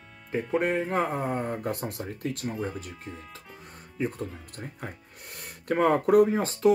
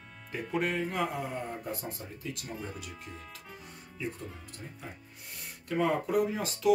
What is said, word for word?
で、これが合算されていちまんごひゃくじゅうきゅうえんということになりましたね。はい。で、まあ、これを見ますと、